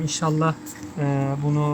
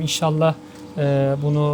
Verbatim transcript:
İnşallah e, bunu